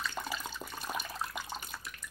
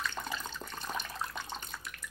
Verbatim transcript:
(no speech)